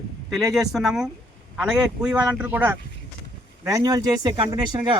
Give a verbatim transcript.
తెలియజేస్తున్నాము. అలాగే QE volunteer కూడా రెన్యువల్ చేసే కంటిన్యూషన్గా